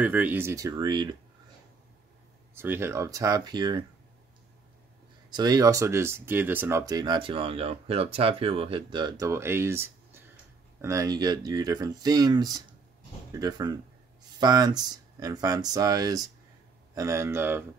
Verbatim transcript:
Very, very easy to read. So we hit up tab here. So they also just gave this an update not too long ago. Hit up tab here, we'll hit the double A's. And then you get your different themes, your different fonts and font size, and then the